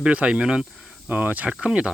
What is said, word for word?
비를 사이면은 어, 잘 큽니다.